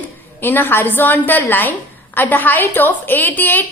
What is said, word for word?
in a horizontal line at a height of eighty-eight